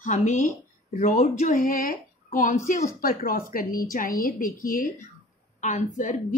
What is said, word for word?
हमें रोड जो है कौन से उस पर क्रॉस करनी चाहिए। देखिए आंसर